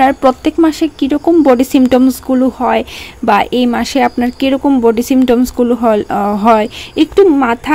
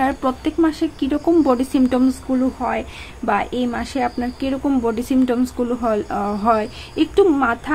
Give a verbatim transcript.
আর প্রত্যেক মাসে কীরকম বডি সিমটমসগুলো হয় বা এই মাসে আপনার কীরকম বডি সিমটমসগুলো হয় একটু মাথা